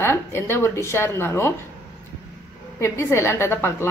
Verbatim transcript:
எந்த ஒரு டிஷ்ஷா இருந்தாலும் எப்படி செய்யலாம்ன்றத பார்க்கலாம்.